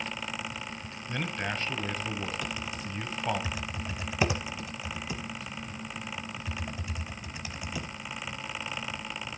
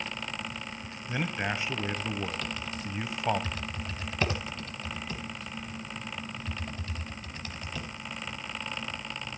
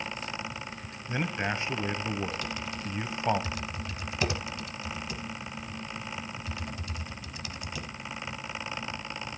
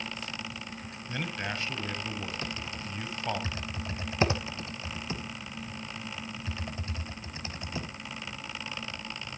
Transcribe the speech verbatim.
Then it dashed away to the wood, the youth following.